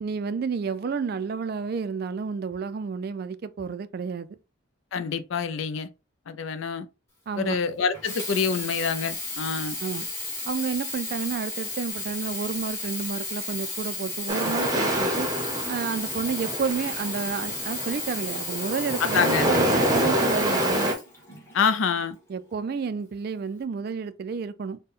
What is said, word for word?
நீ வந்து நீ எவ்வளோ நல்லவளாவே இருந்தாலும், இந்த உலகம் உன்னைய மதிக்க போறது கிடையாது. கண்டிப்பா இல்லைங்க. அது வேணா ஒரு ஆமா. வருத்தத்துக்குரிய உண்மைதாங்க. ஆ. ஆமா. அவங்க என்ன பண்ணிட்டாங்கன்னா, அடுத்தடுத்து என்ன பண்ணிட்டாங்கன்னா, ஒரு மார்க் ரெண்டு மார்க்லாம் கொஞ்சம் கூட போட்டு, ஒரு மார்க் கூட போட்டு, அ அந்த பொண்ணு எப்பவுமே அந்த அ சொல்லிட்டாங்களே, அது முதல் இடத்துல அதாங்க. இருக்கணும்னு எப்பவுமே சொல்லுவாரு என் கணவர். ஆஹா. எப்பவுமே என் பிள்ளை வந்து முதல் இடத்திலே இருக்கணும்.